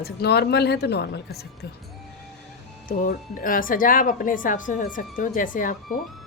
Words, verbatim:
Normal है तो normal कर सकते हो। तो सजा आप अपने हिसाब से कर सकते हो, जैसे आपको